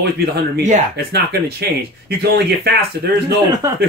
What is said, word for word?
always be the one hundred meter. Yeah. It's not going to change. You can only get faster. There is no...